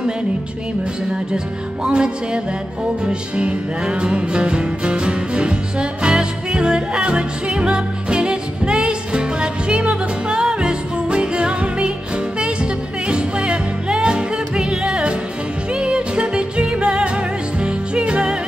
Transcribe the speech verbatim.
many dreamers, and I just wanna tear that old machine down. So ask me what I would dream up in its place. Well, I dream of a forest where we could all meet face to face, where love could be love and dreams could be dreamers, dreamers.